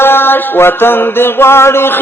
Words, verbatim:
وطن دی غواړي